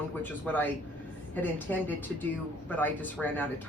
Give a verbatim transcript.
which is what I had intended to do, but I just ran out of time.